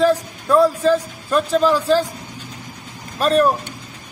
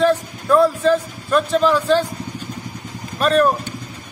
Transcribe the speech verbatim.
toll cess, Swachh Bharat cess మరియు